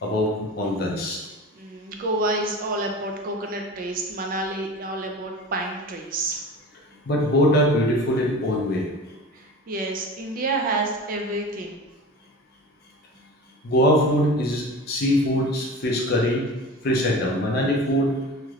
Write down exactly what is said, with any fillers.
about mountains. Mm, Goa is all about coconut trees, Manali all about pine trees. But both are beautiful in own way. Yes, India has everything. Goa food is seafoods, fish curry, fish item. Manali food